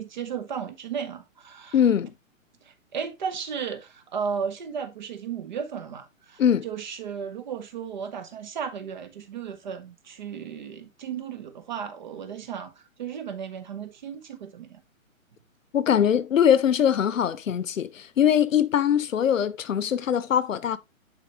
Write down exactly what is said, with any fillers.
接受的范围之内啊。嗯。哎，但是，呃，现在不是已经五月份了嘛，嗯。就是如果说我打算下个月，就是六月份去京都旅游的话，我我在想，就是日本那边他们的天气会怎么样？我感觉六月份是个很好的天气，因为一般所有的城市它的花火大